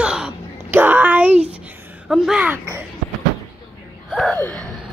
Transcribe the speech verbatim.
What's up, guys? I'm back.